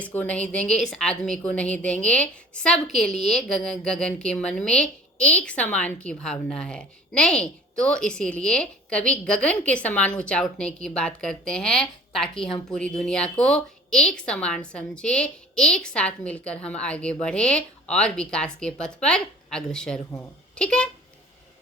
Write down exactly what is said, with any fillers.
इसको नहीं देंगे, इस आदमी को नहीं देंगे। सबके लिए गगन गगन के मन में एक समान की भावना है नहीं, तो इसीलिए कभी गगन के समान ऊंचा उठने की बात करते हैं ताकि हम पूरी दुनिया को एक समान समझे, एक साथ मिलकर हम आगे बढ़े और विकास के पथ पर अग्रसर हों। ठीक है।